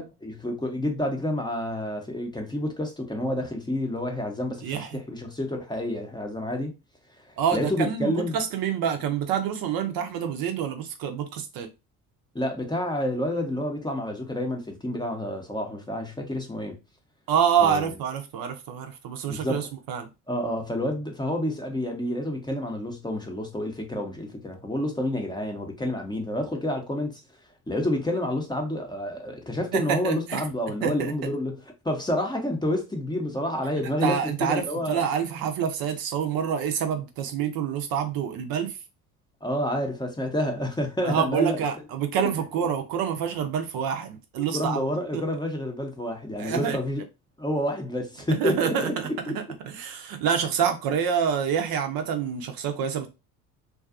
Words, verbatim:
جيت بعد كده مع في كان في بودكاست وكان هو داخل فيه اللي هو يحيى عزام، بس بصراحه يحيى شخصيته الحقيقيه يحيى عزام عادي اه ده لقيته كان بيتكلم. بودكاست مين بقى؟ كان بتاع دروس اونلاين بتاع احمد ابو زيد ولا بص بودكاست تاني؟ لا بتاع الولد اللي هو بيطلع مع بازوكا دايما في التيم بتاع صلاح، مش فا- مش فاكر اسمه ايه. اه اه آه، عرفته عرفته عرفته عرفته بس مش فاكر بالظبط. اسمه فعلا. اه اه فالواد فهو بيسأل بي بي- لقيته بيتكلم عن اللوسته ومش اللوسته وايه الفكره ومش ايه الفكره. فبقول اللوسته مين يا جدعان؟ هو بيتكلم عن مين؟ فبدخل كده على الكومنتس لقيته بيتكلم عن لوست عبده. آه، اكتشفت ان هو لوست عبده او ان هو اللي بيقوم بدور اللو- فبصراحه كان تويست كبير بصراحه عليا، انت دماغي لفت انت كده اللي عارف هو. طلع الف حفله في ساقية الصاوي مره، ايه سبب تسميته للوسط عبده؟ البلف. اه عارف سمعتها. اه لا بقول لك لا آه، بيتكلم في الكوره، والكوره ما فيهاش غير بلف واحد، الكرة اللوسط عبده. مدورة، الكرة ما فيهاش غير بلف واحد، يعني اللوسته ما فيش، هو واحد بس. لا شخصيه عبقريه، يحيى عامه شخصيه كويسه،